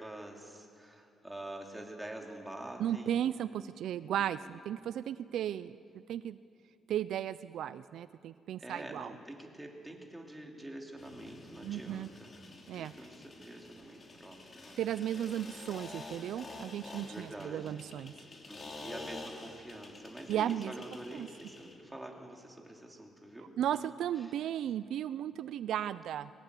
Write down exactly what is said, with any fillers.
As hã, se as ideias não Não batem. pensam positi eh, iguais, você tem que você tem que ter você tem que ter ideias iguais, né, você tem que pensar É, não, igual. tem que ter tem que ter um di direcionamento, não Uhum. adianta. Tem que É. ter um se direcionamento próprio. Ter as mesmas ambições, entendeu? A gente não tinha as mesmas Verdade. ambições. E a mesma confiança. Mas E é a isso, olha, mesma eu adorei confiança. falar com você sobre esse assunto, viu. Nossa, eu também, viu. Muito obrigada.